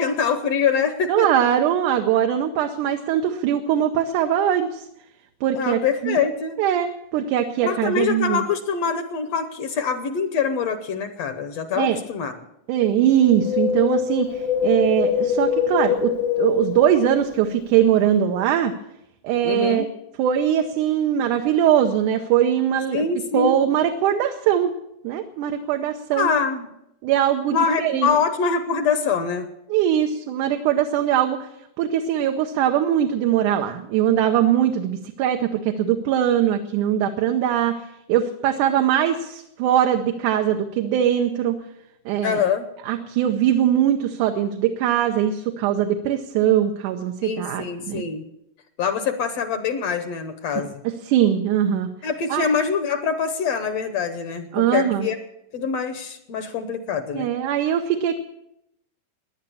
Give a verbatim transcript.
esquentar o frio, né? Claro, agora eu não passo mais tanto frio como eu passava antes. Porque ah, aqui, perfeito. É, porque aqui a Mas também já estava acostumada com, com aqui. A vida inteira morou aqui, né, cara? Já estava é, acostumada. É isso, então assim, é, só que claro, o, os dois anos que eu fiquei morando lá, é, uhum. foi assim, maravilhoso, né? Foi uma, sim, ficou sim. uma recordação, né? Uma recordação ah, de algo uma, diferente. Uma ótima recordação, né? Isso, uma recordação de algo... Porque assim, eu gostava muito de morar lá. Eu andava muito de bicicleta, porque é tudo plano, aqui não dá para andar. Eu passava mais fora de casa do que dentro. É, uhum. Aqui eu vivo muito só dentro de casa, isso causa depressão, causa ansiedade. Sim, sim, né? sim. Lá você passeava bem mais, né, no caso? Sim, aham. Uhum. É porque tinha ah. mais lugar para passear, na verdade, né? Porque uhum. aqui é tudo mais, mais complicado, né? É, aí eu fiquei...